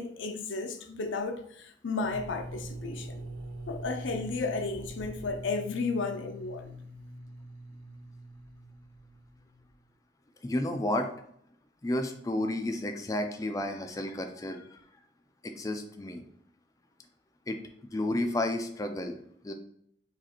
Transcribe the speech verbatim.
exist without my participation. A healthier arrangement for everyone involved. You know what? Your story is exactly why hustle culture exists me. It glorifies struggle,